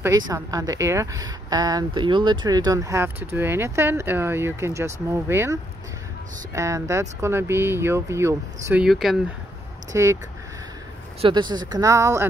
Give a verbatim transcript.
space on, on the air, and you literally don't have to do anything. Uh, you can just move in, and that's gonna be your view. So you can take, so this is a canal, and